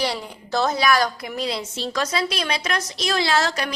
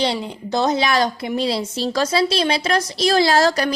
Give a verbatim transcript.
tiene dos lados que miden cinco centímetros y un lado que mide